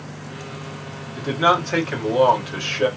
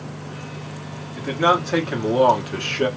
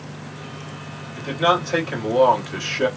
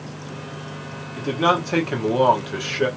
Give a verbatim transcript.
It did not take him long to shut